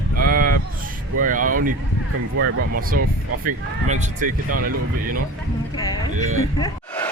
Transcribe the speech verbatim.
Uh, boy, I only can worry about myself. I think men should take it down a little bit, you know? Okay. Yeah.